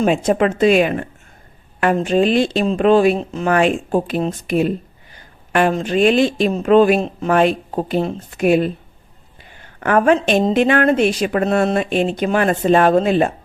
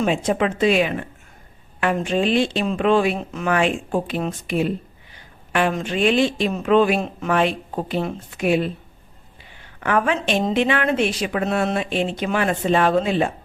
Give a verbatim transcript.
മെച്ചപ്പെടുത്തുകയാണ്. I am really improving my cooking skill. I am really improving my cooking skill. അവൻ എന്തിനാണ് ദേഷ്യപ്പെടുന്നതെന്ന് എനിക്ക് മനസ്സിലാകുന്നില്ല.